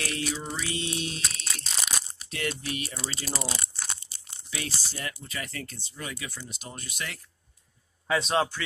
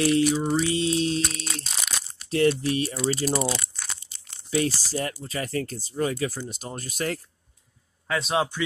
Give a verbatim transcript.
redid the original base set, which I think is really good for nostalgia's sake. I saw a pre